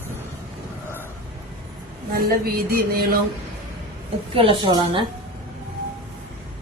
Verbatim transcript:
നല്ല വീതി നീളവും ഒക്കെയുള്ള ഷോളാണ്.